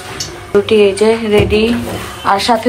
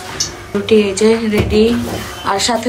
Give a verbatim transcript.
রুটি এই যে রেডি, আর সাথে